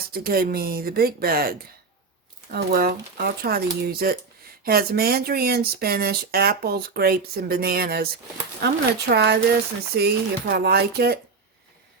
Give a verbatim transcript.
gave me the big bag. Oh well, I'll try to use it. Has mandarin, spinach, apples, grapes, and bananas. I'm going to try this and see if I like it.